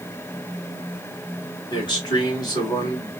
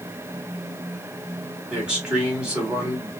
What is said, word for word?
the extremes of one